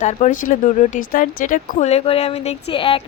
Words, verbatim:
তারপরে ছিল দুটো টি শার্ট, যেটা খুলে করে আমি দেখছি এক